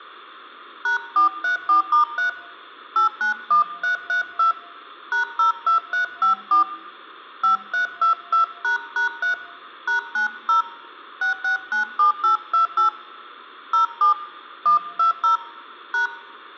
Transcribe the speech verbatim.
(no speech)